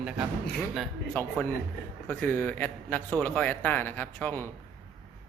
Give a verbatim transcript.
นะครับนะสองคนก็คือแอดนักสู้แล้วก็แอดต้านะครับช่อง